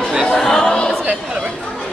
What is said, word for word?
It's good.